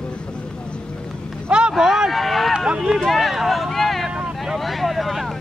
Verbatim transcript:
Oh, ball! Lovely ball!